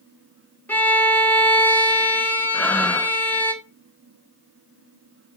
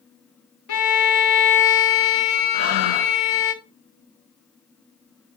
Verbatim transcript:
(no speech)